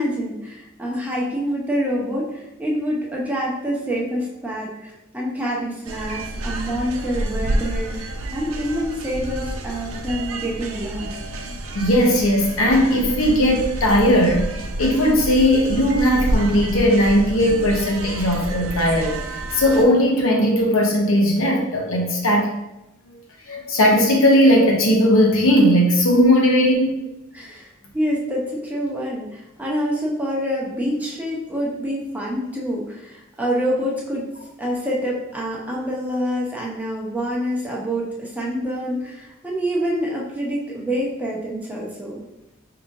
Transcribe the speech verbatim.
Imagine uh, hiking with a robot. It would uh, track the safest path and carry snacks and monitor weather and even save us uh, from getting lost. Yes, yes. And if we get tired, it would say you have completed ninety-eight percent of the trial. So only twenty-two percent left. Like stat statistically like achievable thing, like so motivating. Yes, that's a true one. And also for a beach trip would be fun too. Uh, robots could uh, set up uh, umbrellas and uh, warn us about sunburn and even uh, predict wave patterns also.